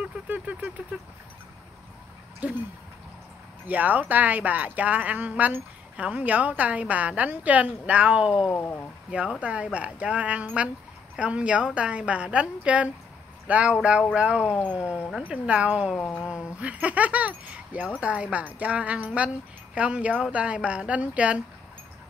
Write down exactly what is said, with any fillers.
Vỗ tay bà cho ăn bánh, không vỗ tay bà đánh trên đầu. Vỗ tay bà cho ăn bánh, không vỗ tay bà đánh trên đầu đầu đầu, đánh trên đầu. Vỗ tay bà cho ăn bánh, không vỗ tay bà đánh trên